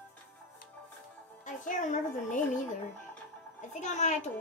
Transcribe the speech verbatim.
I can't remember the name either. I think I might have to